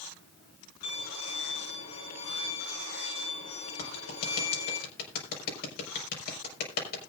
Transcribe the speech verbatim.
(no speech)